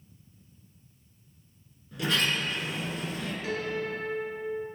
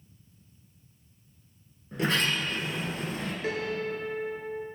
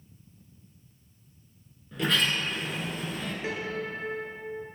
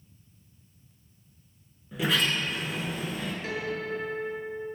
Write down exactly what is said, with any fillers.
(no speech)